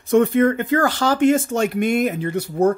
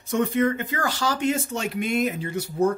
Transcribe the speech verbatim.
So if you're if you're a hobbyist like me and you're just working